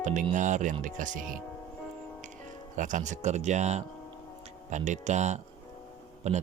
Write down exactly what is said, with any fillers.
pendengar yang dikasihi, rekan sekerja, pendeta,